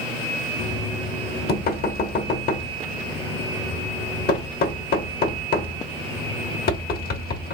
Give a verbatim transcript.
(no speech)